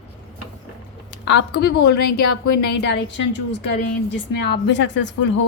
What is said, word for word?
आपको भी बोल रहे हैं कि आप कोई नई डायरेक्शन चूज़ करें जिसमें आप भी सक्सेसफुल हो